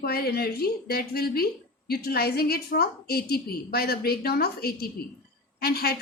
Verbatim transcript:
require energy that will be utilizing it from A T P by the breakdown of A T P. And